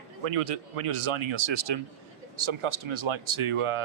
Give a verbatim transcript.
When you're, de when you're designing your system, some customers like to uh,